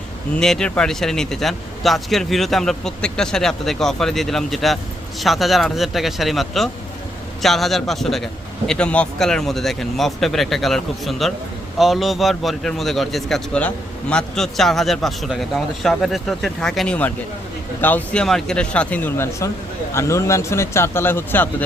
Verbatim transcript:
নেটের পার্টি শাড়ি নিতে চান তো আজকের ভিডিওতে আমরা প্রত্যেকটা শাড়ি আপনাদেরকে অফারে দিয়ে দিলাম, যেটা সাত হাজার আট হাজার টাকার শাড়ি মাত্র চার হাজার পাঁচশো টাকা। এটা মফ কালারের মধ্যে দেখেন, মফ টাইপের একটা কালার, খুব সুন্দর, অল ওভার বডিটার মধ্যে গর্জিয়াস কাজ করা, মাত্র চার হাজার পাঁচশো টাকা। তো আমাদের শপ অ্যাড্রেসটা হচ্ছে ঢাকা নিউ মার্কেট, গাউসিয়া মার্কেটের সাথে নূর ম্যানশন, আর নূর ম্যানশনের চারতলায় হচ্ছে আপনাদের